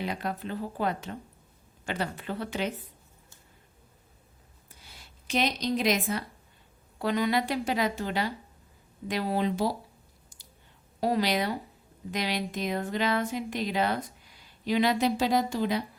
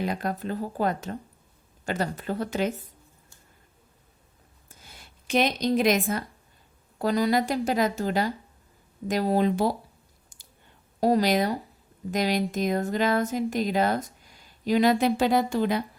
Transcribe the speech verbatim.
acá flujo cuatro, perdón, flujo tres, que ingresa con una temperatura de bulbo húmedo de veintidós grados centígrados y una temperatura